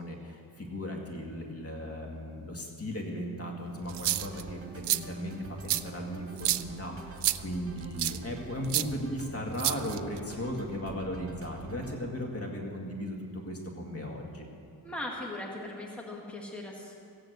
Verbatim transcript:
figurati il, il, lo stile è diventato insomma qualcosa che tendenzialmente fa pensare all'uniformità, quindi è, è un punto di vista raro e prezioso che va valorizzato. Grazie davvero per aver condiviso tutto questo con me oggi. Ma figurati, per me è stato un piacere assolutamente.